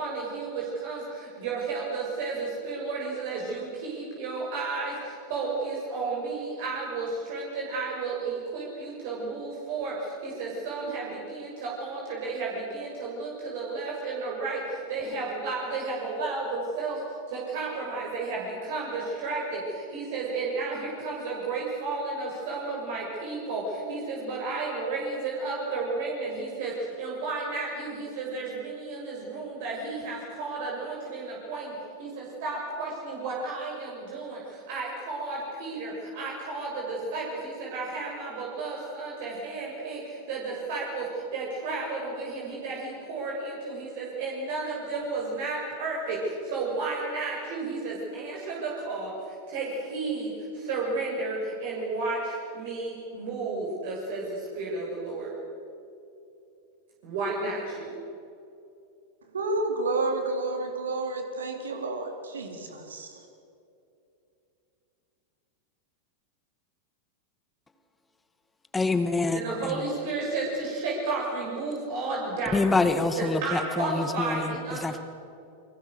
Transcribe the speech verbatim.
on the hill which comes your help, thus says the Spirit, Lord. He says, as you keep your eyes focused on me, I will strengthen, I will equip you to move forward. He says, some have begun to alter, they have begun to look to the left and the right. They have allowed, they have allowed themselves to compromise. They have become distracted. He says, and now here comes a great falling of some of my people. He says, but I am raising up the remnant. He says, and why not you? He says, there's many in this room that he has called, anointed, and appointed. He says, stop questioning what I am doing. I called Peter. I called the disciples. He said, I have my beloved son to handpick the disciples that traveled with him, he, that he poured into. He says, and none of them was not perfect. So why not you? He says, answer the call, take heed, surrender, and watch me move, thus says the Spirit of the Lord. Why not you? Oh, glory, glory, glory. Thank you, Lord Jesus. Amen. And the Holy Spirit says to shake off, remove all doubt. Anybody else on the platform this morning? This afternoon?